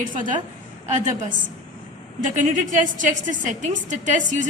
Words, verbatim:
for the other bus. The continuity test checks the settings. The test uses